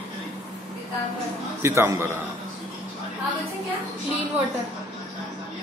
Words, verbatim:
पीतांबर। पीतांबर। हाँ। Clean water.